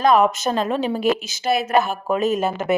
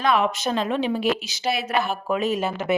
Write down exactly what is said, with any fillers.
ಎಲ್ಲ ಆಪ್ಷನಲ್ಲೂ ನಿಮಗೆ ಇಷ್ಟ ಇದ್ರೆ ಹಾಕ್ಕೊಳ್ಳಿ, ಇಲ್ಲಾಂದ್ರೆ